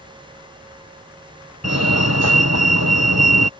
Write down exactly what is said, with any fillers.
(no speech)